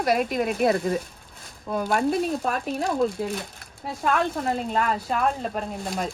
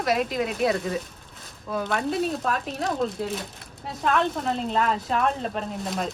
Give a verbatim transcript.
Variety வெரைட்டியாக இருக்குது. வந்து நீங்கள் பார்த்தீங்கன்னா உங்களுக்கு தெரியும். நான் ஷால் சொன்னேன் இல்லைங்களா, ஷாலில் பாருங்கள் இந்த மாதிரி